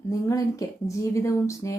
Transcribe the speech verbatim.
നിങ്ങൾ എനിക്ക് ജീവിതവും സ്നേഹം